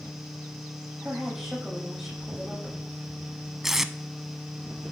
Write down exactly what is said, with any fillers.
Her head shook a little as she pulled it over.